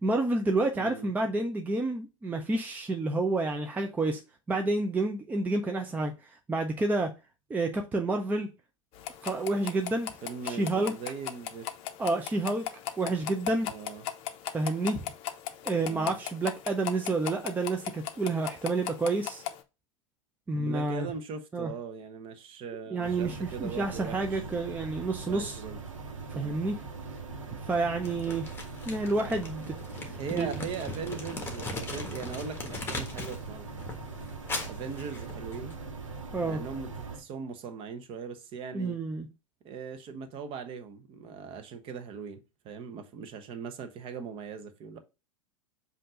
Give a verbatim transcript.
مارفل دلوقتي عارف من بعد اند جيم مفيش اللي هو يعني حاجه كويسه. بعد اند جيم اند جيم كان احسن حاجه. بعد كده آه، كابتن مارفل ف- وحش جدا. فيلم شي هالك زي الزفت. اه شي هالك وحش جدا اه فاهمني. آه ما اعرفش بلاك ادم نزل ولا لا، ده الناس اللي كانت تقولها احتمال يبقى كويس. بلاك ما ادم شفته اه اه يعني مش يعني مش مش قد مش, كده مش برضه احسن حاجه ك... وحش يعني نص وحش نص برضه. فاهمني. فيعني يعني الواحد هي بي... هي افنجرز يعني اقول لك الافلام الحلوه في مارفل افنجرز حلوين مع اه انهم تحسهم مصنعين شويه، بس يعني امم آه، ش- متعوب عليهم آه، عشان كده حلوين، فاهم؟ مف- مش عشان مثلا في حاجه مميزه فيهم، لا.